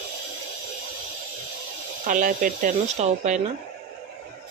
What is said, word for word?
కళాయి పెట్టాను స్టవ్ పైన.